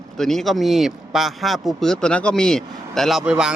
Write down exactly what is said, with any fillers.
ตัวนี้ก็มีปลาห้าปูปื๊ดตัวนั้นก็มีแต่เราไปวาง